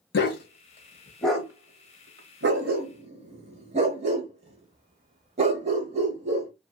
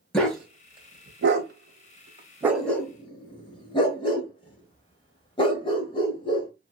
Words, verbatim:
(no speech)